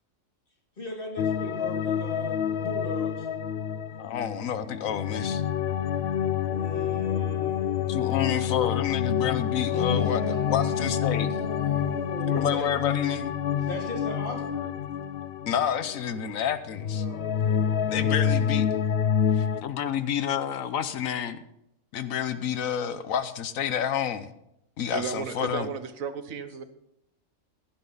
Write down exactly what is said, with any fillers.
Who y'all got next week? Or the uh, Bulldogs? I don't know. I think Ole Miss. Too hungry for them niggas barely beat uh, what, Washington State. Everybody worry about these niggas? That's just in Oxford? Nah, that shit is in Athens. They barely beat. They barely beat. Uh, what's the name? They barely beat uh Washington State at home. We got something for them. Is that one of the struggle teams?